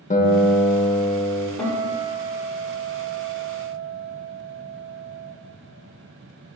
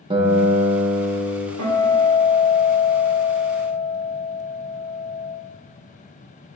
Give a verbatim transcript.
(no speech)